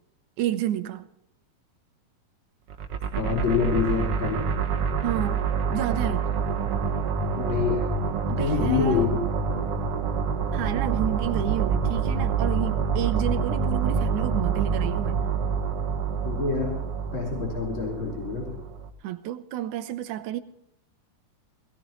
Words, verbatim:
एक जने का। हाँ, दुनिया बड़ी से है कम। हाँ ज्यादा है। नहीं यार, अबे कहीं है। घूम गई है। हाँ ना, घूम के गई हूँ मैं, ठीक है ना। और ये एक जने को नहीं, पूरी पूरी फैमिली को घुमा के लेकर आई हूँ मैं। क्योंकि यार पैसे बचा बचा के करती थी ना तो। हाँ तो कम पैसे बचा कर ही